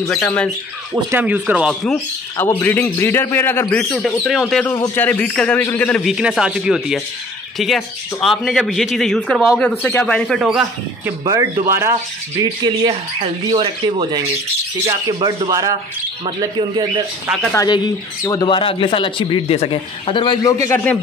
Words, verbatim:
Vitamin उस time use करवाओ। क्यों? अब वो ब्रीडिंग ब्रीडर पे अगर ब्रीड से उतरे होते हैं तो वो बेचारे ब्रीड कर करके उनके अंदर वीकनेस आ चुकी होती है। ठीक है, तो आपने जब ये चीज़ें यूज़ करवाओगे तो उससे क्या बेनिफिट होगा कि बर्ड दोबारा ब्रीड के लिए हेल्दी और एक्टिव हो जाएंगे। ठीक है, आपके बर्ड दोबारा मतलब कि उनके अंदर ताकत आ जाएगी कि वो दोबारा अगले साल अच्छी ब्रीड दे सकें। अदरवाइज़ लोग क्या करते हैं,